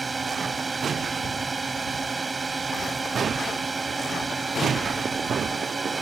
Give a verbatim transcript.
(no speech)